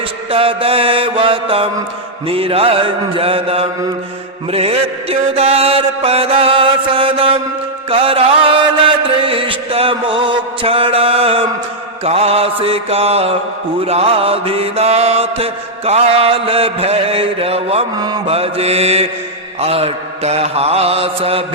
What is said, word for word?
इष्टदैवतं निरञ्जनं मृत्युदर्पणासनं करालदृष्टमोक्षणं काशिकापुराधिनाथ कालभैरवं भजे अट्टहास